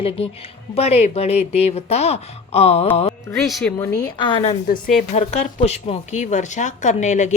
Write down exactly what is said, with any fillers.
लगी। बड़े बड़े देवता और ऋषि मुनि आनंद से भरकर पुष्पों की वर्षा करने लगे।